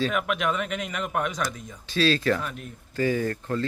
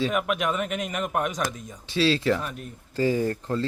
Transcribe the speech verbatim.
ਆਪਾਂ ਜ਼ਿਆਦਾ ਨਹੀਂ ਕਹਿੰਦੇ ਇੰਨਾ ਕੁ ਪਾ ਵੀ ਸਕਦੀ ਆ। ਠੀਕ ਆ ਹਾਂਜੀ। ਤੇ ਖੋਲੀ